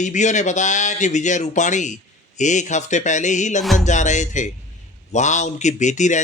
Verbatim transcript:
TBO ने बताया कि विजय रूपाणी एक हफ्ते पहले ही लंदन जा रहे थे। वहां उनकी बेटी रहती